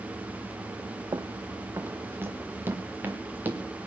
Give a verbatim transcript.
(no speech)